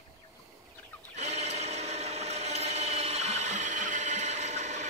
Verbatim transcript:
(no speech)